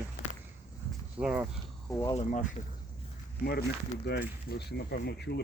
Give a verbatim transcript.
Заховали наших мирних людей. Ви всі, напевно, чули